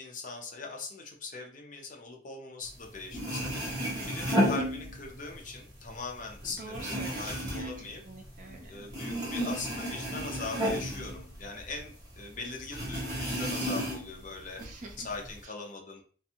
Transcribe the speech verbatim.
insansa ya, aslında çok sevdiğim bir insan olup olmaması da değişmez. Hani birinin kalbini kırdığım için tamamen Doğru sinirlenip hakim söylüyorsun. olamayıp Kesinlikle öyle. e, büyük bir aslında vicdan azabı yaşıyorum. Yani en e, belirgin duygu vicdan azabı oluyor, böyle sakin kalamadın,